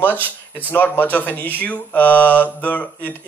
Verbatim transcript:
much. It's not much of an issue. Uh, the it